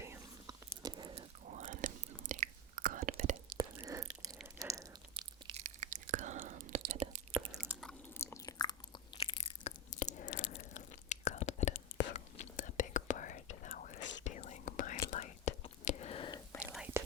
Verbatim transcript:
One, confidence, confidence, confidence, a big part that was stealing my light, my light